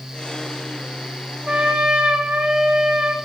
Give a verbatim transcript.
(no speech)